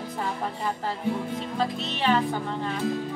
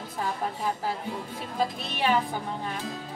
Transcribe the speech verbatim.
sa paghatag og simpatiya sa mga